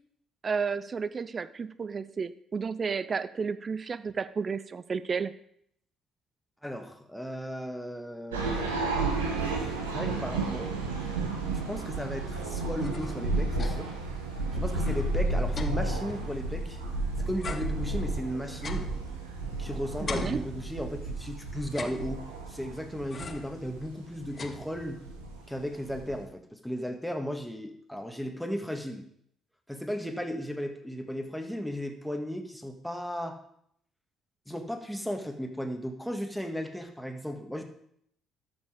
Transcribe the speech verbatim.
heu, sur lequel tu as le plus progressé ou dont tu es tu as tu es le plus fier de ta progression, c'est lequel? Alors, heu, c'est vrai que par rapport je pense que ça va être soit le dos, soit les pecs, c'est sûr. Je pense que c'est les pecs. Alors, c'est une machine pour les pecs. C'est comme du développé couché, mais c'est une machine qui ressemble à du Mmh mh. développé couché. En fait, tu tu tu pousses vers le haut. C'est exactement la même chose, mais en fait, tu as beaucoup plus de contrôle qu'avec les haltères, en fait. Parce que les haltères, moi, j'ai alors j'ai les poignets fragiles. Enfin, c'est pas que j'ai pas les j'ai pas les j'ai les poignets fragiles, mais j'ai les poignets qui sont pas ils sont pas puissants, en fait, mes poignets. Donc quand je tiens une haltère, par exemple, moi, je